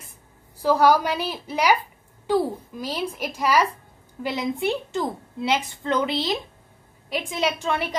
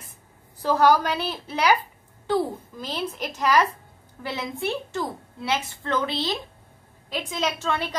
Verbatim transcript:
So how many left? two. Means it has valency two. Next, fluorine. Its electronic